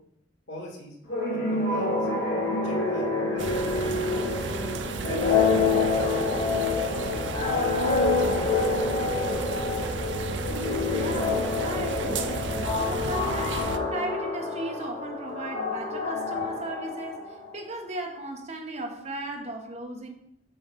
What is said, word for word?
policies and Private industries often provide better customer services because they are constantly afraid of losing